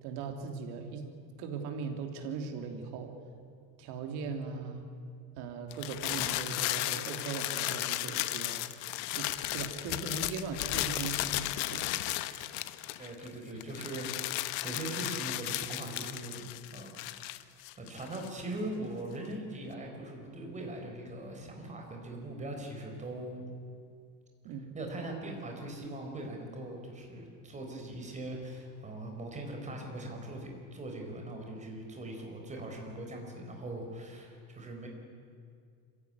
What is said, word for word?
等到自己的一各个方面都成熟了以后，条件啊，呃，各个方面都都都都都是吧？就是不同阶段是不同的。哎，对对对，就是我对自己的想法就是呃呃，传到其实我人生以来就是对未来的这个想法和这个目标其实都。嗯，没有太大变化，就希望未来能够就是做自己一些，呃，某天可能发现我想要做这做这个，那我就去做一做，最好是能够这样子，然后就是没